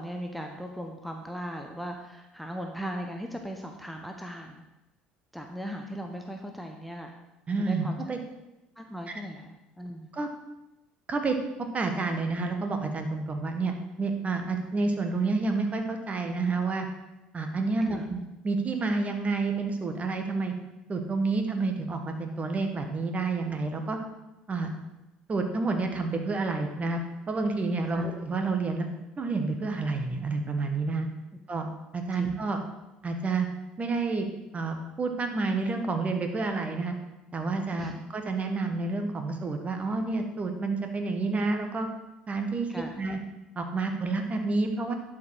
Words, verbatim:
เนี่ยมีการรวบรวมความกล้าหรือว่าหาหนทางในการที่จะไปสอบถามอาจารย์จากเนื้อหาที่เราไม่ค่อยเข้าใจเนี่ยค่ะได้ความก็ไปมากน้อยแค่ไหนก็เข้าไปพบกับอาจารย์เลยนะคะแล้วก็บอกอาจารย์ตรงๆว่าเนี่ยในส่วนตรงนี้ยังไม่ค่อยเข้าใจนะคะว่าอันนี้มันมีที่มายังไงเป็นสูตรอะไรทำไมสูตรตรงนี้ทำไมถึงออกมาเป็นตัวเลขแบบนี้ได้ยังไงแล้วก็สูตรทั้งหมดเนี่ยทำไปเพื่ออะไรนะคะเพราะบางทีเนี่ยเรารู้สึกว่าเราเรียนแล้วเราเรียนไปเพื่ออะไรเนี่ยอะไรประมาณนี้นะก็อาจารย์ก็อาจจะไม่ได้พูดมากมายในเรื่องของเรียนไปเพื่ออะไรนะคะแต่ว่าจะก็จะแนะนำในเรื่องของสูตรว่าอ๋อเนี่ยสูตรมันจะเป็นอย่างนี้นะแล้วก็การที่คิดมาออกมาผลลัพธ์แบบนี้เพราะว่า